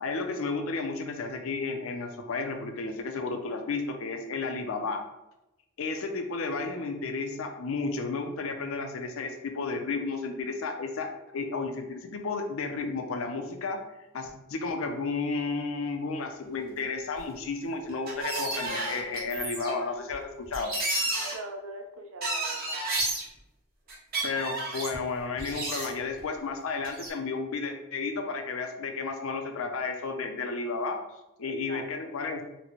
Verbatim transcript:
Hay lo que sí me gustaría mucho que se hace aquí en, en nuestro país, República, yo sé que seguro tú lo has visto, que es el Alibaba. Ese tipo de baile me interesa mucho. A mí me gustaría aprender a hacer ese, ese tipo de ritmo, sentir, esa, esa, eh, oye, sentir ese tipo de, de ritmo con la música, así como que boom, boom, así. Me interesa muchísimo y sí me gustaría como aprender el, el Alibaba. No sé si lo has escuchado. No, no lo he escuchado. Pero bueno, bueno, no hay ningún problema. Ya después, más adelante, te envío un videito para que veas de qué más o menos se trata eso de, del Alibaba y, y ver qué te parece.